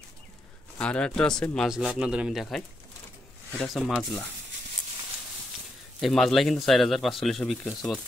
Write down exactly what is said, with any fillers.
আর একটা আছে মাজলা, আপনাদের আমি দেখাই। এটা আছে মাজলা। এই মাজলা কিন্তু চার হাজার পাঁচচল্লিশে বিক্রি হচ্ছে